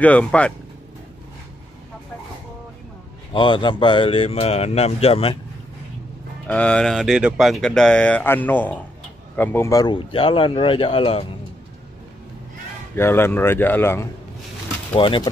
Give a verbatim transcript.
Tiga, empat. Sampai pukul lima. Oh, sampai lima, enam jam eh. Uh, di depan kedai Ano, Kampung Baru, Jalan Raja Alang. Jalan Raja Alang. Wah, ni